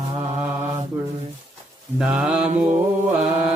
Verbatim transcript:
하나 둘 나무와